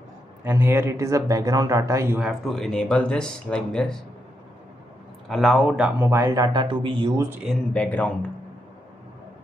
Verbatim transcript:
and here it is a background data. You have to enable this like this. Allow da- mobile data to be used in background.